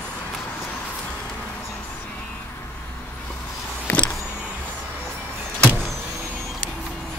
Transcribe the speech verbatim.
(no speech)